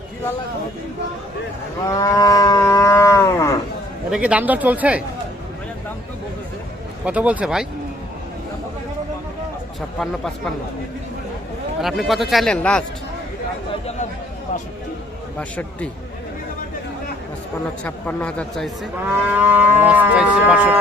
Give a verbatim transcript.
এটা কি দাম দর চলছে? কত বলছে ভাই? ছাপ্পান্ন পাঁচপান্ন। আর আপনি কত চাইলেন লাস্ট? বাষট্টি। পাঁচপান্ন ছাপ্পান্ন হাজার চাইছে, চাইছে বাষট্টি।